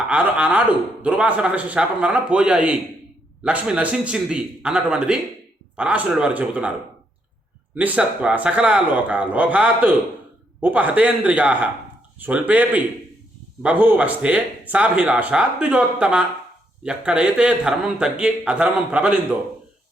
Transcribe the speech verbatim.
ఆనాడు దుర్వాస మహర్షి శాపం వలన పోయాయి, లక్ష్మి నశించింది అన్నటువంటిది పరాశరుడు వారు చెబుతున్నారు. నిస్సత్వ సకలాలోక లోభాత్ ఉపహతేంద్రియా స్వల్పేపి బభూవస్థే సాభిలాషా ద్విజోత్తమ. ఎక్కడైతే ధర్మం తగ్గి అధర్మం ప్రబలిందో,